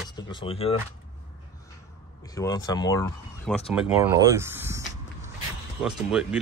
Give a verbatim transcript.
Speakers over here. He wants some more. He wants to make more noise. He wants to make